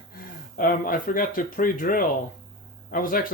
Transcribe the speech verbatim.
um, I forgot to pre-drill. I was actually